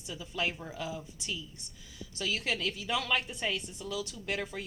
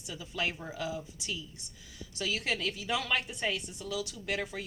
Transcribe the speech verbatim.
to the flavor of teas. So you can, if you don't like the taste, it's a little too bitter for you,